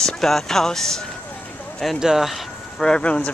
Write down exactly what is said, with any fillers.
bathhouse, and uh, for everyone's